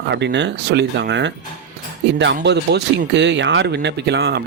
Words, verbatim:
அப்படின்னு சொல்லியிருக்காங்க. இந்த ஐம்பது போஸ்டிங்க்கு யார் விண்ணப்பிக்கலாம்